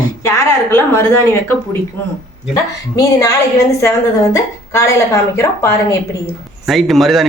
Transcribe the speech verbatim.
யார் யாருக்கெல்லாம் மருதாணி வைக்க பிடிக்கும். மீதி நாளைக்கு வந்து செவந்ததை வந்து காலையில காமிக்கிறோம், பாருங்க எப்படி நைட்டு மருதாணி